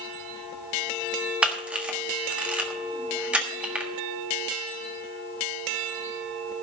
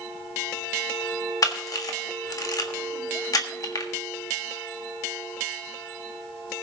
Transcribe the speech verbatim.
(no speech)